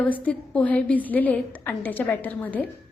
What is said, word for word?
व्यवस्थित पोहे भिजलेले आहेत अंड्याच्या बॅटरमध्ये.